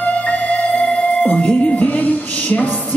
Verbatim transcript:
О вере, вере, счастье.